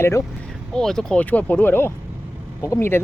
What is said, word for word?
เลยดูโอ้ทุกคนช่วยผมด้วยดูผมก็มีแต่